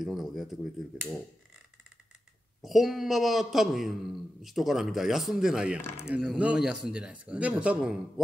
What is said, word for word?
いろんなことやってくれてるけど、ほんまは多分人から見たら休んでないやん。ほんま休んでないですからね。でも多分